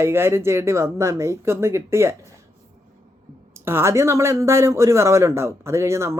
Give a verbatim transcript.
കൈകാര്യം ചെയ്യേണ്ടി വന്നാൽ മെയ്ക്കൊന്ന് കിട്ടിയാൽ ആദ്യം നമ്മൾ എന്തായാലും ഒരു വിറവലുണ്ടാവും. അത് കഴിഞ്ഞ് നമ്മൾ